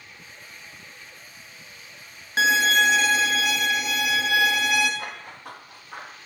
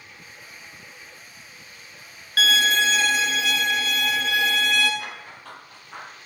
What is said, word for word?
(no speech)